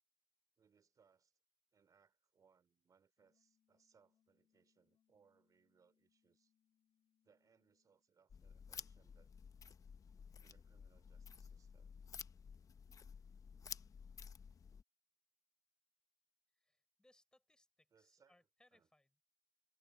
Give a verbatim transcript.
we discussed in Act one manifests as self-medication or behavioral issues. The end results is often a condition that in the criminal justice system. The The statistics are second, uh, terrifying.